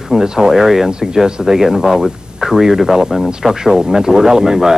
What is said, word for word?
from this whole area and suggest that they get involved with career development and structural mental development.